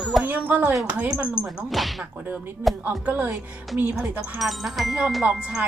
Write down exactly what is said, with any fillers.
วันนี้ออมก็เลยเฮ้ยมันเหมือนต้องจัดหนักกว่าเดิมนิดนึงออมก็เลยมีผลิตภัณฑ์นะคะที่ออมลองใช้